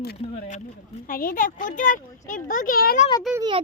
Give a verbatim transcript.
അരി